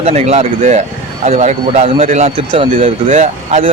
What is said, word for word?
நிபந்தனைகள்லாம் இருக்குது, அது வழக்கு போட்டு அது மாதிரிலாம் திருத்த வேண்டியது இருக்குது. அது